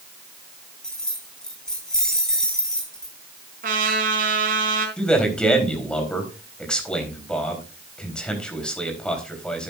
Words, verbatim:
"Do that again, you lumper," exclaimed Bob, contemptuously apostrophizing